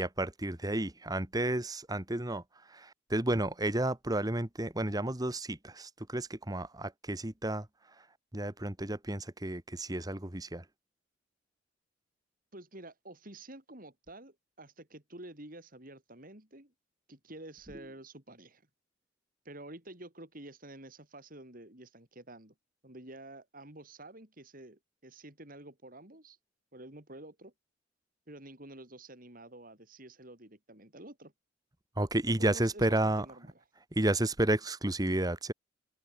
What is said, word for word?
y a partir de ahí, antes, antes no. Entonces, bueno, ella probablemente, bueno, llevamos dos citas. ¿Tú crees que como a, a qué cita ya de pronto ella piensa que, que sí es algo oficial? Pues mira, oficial como tal, hasta que tú le digas abiertamente que quieres ser su pareja. Pero ahorita yo creo que ya están en esa fase donde ya están quedando, donde ya ambos saben que se que sienten algo por ambos, por el uno por el otro, pero ninguno de los dos se ha animado a decírselo directamente al otro. Ok, y ya se Entonces es bastante espera, normal. y ya se espera exclusividad, ¿sí?